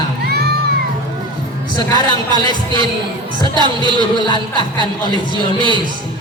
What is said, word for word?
Sekarang Palestina sedang diluluhlantahkan oleh Zionis.